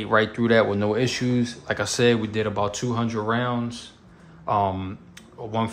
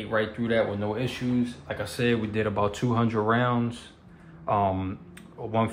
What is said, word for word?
right through that with no issues. Like I said, we did about two hundred rounds, um, one